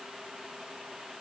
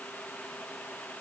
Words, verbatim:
(no speech)